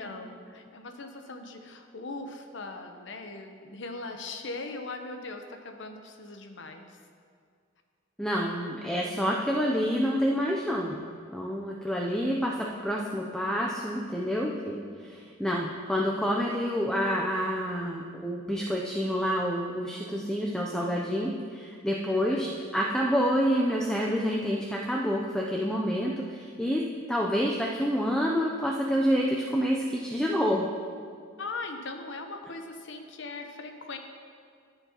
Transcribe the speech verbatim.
É uma sensação de ufa, né? Relaxei, eu, ai meu Deus, tá acabando, precisa de mais. Não, é só aquilo ali e não tem mais não. Então aquilo ali, passar para o próximo passo, entendeu? Que não, quando come ali o a a o biscoitinho lá, o os cheetozinhos, né, o salgadinho, depois acabou e meu cérebro já entende que acabou, que foi aquele momento e talvez daqui um ano eu possa ter o direito de comer esse kit de novo. Ah, então não é uma coisa assim que é frequente.